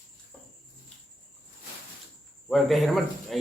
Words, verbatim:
ว่าแต่เห็นมัน